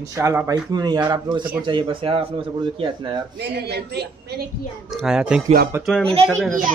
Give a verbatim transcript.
इंशाल्लाह भाई, क्यों नहीं यार, आप लोगों को सपोर्ट चाहिए बस यार, आप लोगों को सपोर्ट किया इतना यार। मैंने मैंने किया। हाँ यार थैंक यू, आप बच्चों ने कर रहे हैं।